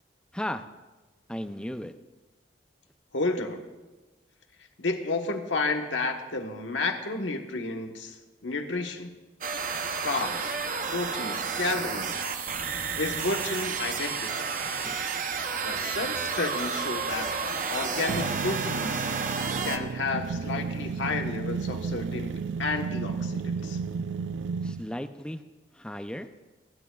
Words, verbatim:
Ha! I knew it. Hold on. They often find that the macronutrients, nutrition, carbs, proteins, calories, is virtually identical. But some studies show that organic proteins can have slightly higher levels of certain antioxidants. Slightly higher?